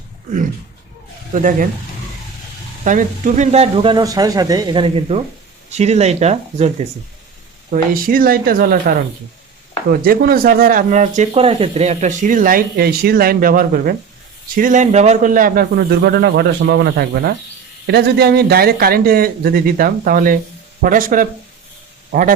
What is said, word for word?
তো দেখেন, তো আমি টুপিনটা ঢোকানোর সাথে সাথে এখানে কিন্তু সিঁড়ি লাইটটা জ্বলতেছে। তো এই সিঁড়ি লাইটটা জ্বলার কারণ কি? তো যে কোনো চার্জার আপনারা চেক করার ক্ষেত্রে একটা সিঁড়ি লাইট এই সিঁড়ি লাইন ব্যবহার করবেন। সিঁড়ি লাইন ব্যবহার করলে আপনার কোনো দুর্ঘটনা ঘটার সম্ভাবনা থাকবে না। এটা যদি আমি ডাইরেক্ট কারেন্টে যদি দিতাম তাহলে হঠাৎ করে হঠাৎ